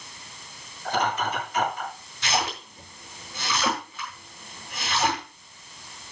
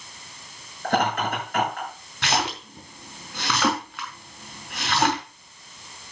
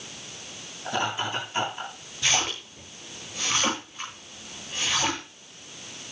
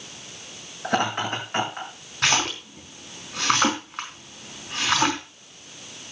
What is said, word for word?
(no speech)